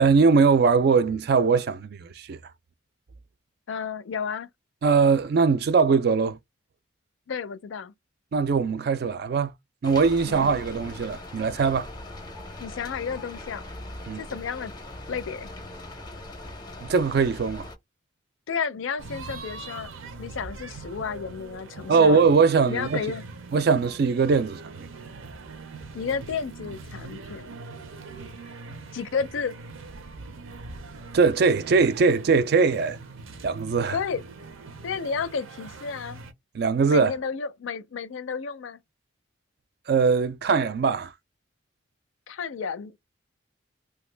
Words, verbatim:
呃，你有没有玩过你猜我想这个游戏？嗯，有啊。呃，那你知道规则喽？对，我知道。那就我们开始来吧。那我已经想好一个东西了，你来猜吧。你想好一个东西啊？是什嗯，么样的类别？这个可以说吗？对啊，你要先说，比如说你想的是食物啊、人名啊、城市呃，啊，我我想你要给我想我想的是一个电子产品。一个电子产品，几个字？这这这这这这也两个字，对，对，你要给提示啊。两个字。每天都用，每每天都用吗？呃，看人吧。看人，